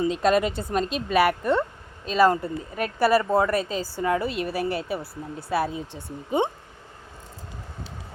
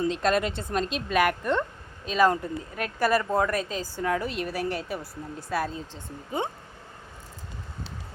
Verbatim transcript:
ఉంది. కలర్ వచ్చేసి మనకి బ్లాక్ ఇలా ఉంటుంది. రెడ్ కలర్ బార్డర్ అయితే ఇస్తున్నాడు. ఈ విధంగా అయితే వస్తుందండి శారీ వచ్చేసి మీకు.